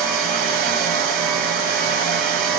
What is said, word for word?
(no speech)